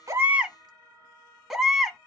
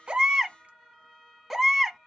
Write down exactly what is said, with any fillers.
(no speech)